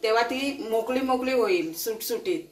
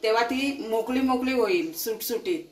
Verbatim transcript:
तेव्हा ती मोकळी मोकळी होईल, सुटसुटीत.